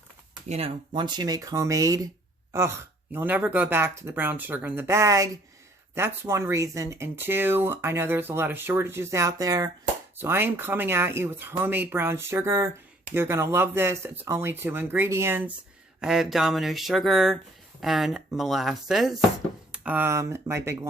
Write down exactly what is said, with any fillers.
you know, once you make homemade, ugh, you'll never go back to the brown sugar in the bag. That's one reason. And two, I know there's a lot of shortages out there. So I am coming at you with homemade brown sugar. You're going to love this. It's only two ingredients. I have Domino sugar and molasses. Um, my big one.